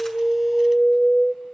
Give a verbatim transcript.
(no speech)